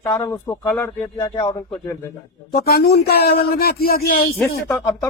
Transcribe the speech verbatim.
कारण उसको कलर दे दिया गया और उनको जेल भेजा गया। तो कानून का अवहेलना किया गया है। निश्चित अब